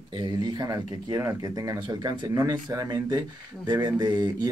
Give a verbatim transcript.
elijan al que quieran, al que tengan a su alcance. No necesariamente uh-huh. deben de ir